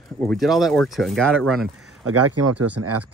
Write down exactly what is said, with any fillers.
where we did all that work to it and got it running, a guy came up to us and asked